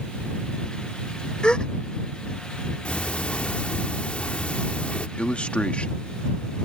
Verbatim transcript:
Illustration.